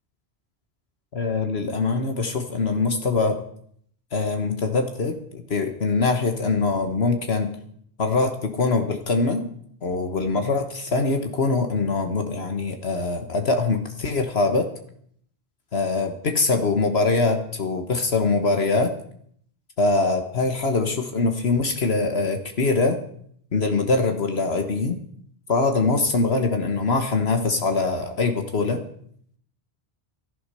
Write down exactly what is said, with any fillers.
آه، للأمانة بشوف إنه المستوى آه، متذبذب ب- من ناحية إنه ممكن مرات بيكونوا بالقمة، والمرات الثانية بيكونوا إنه م- يعني آه، أدائهم كثير هابط. آه، بيكسبوا مباريات وبيخسروا مباريات. فبهاي الحالة بشوف إنه في مشكلة آه، كبيرة من المدرب واللاعبين. فهذا الموسم غالبا إنه ما حننافس على أي بطولة.